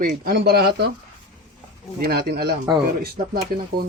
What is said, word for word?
Wait, anong baraha to? Hindi natin alam. Oh. Pero snap natin ng konti.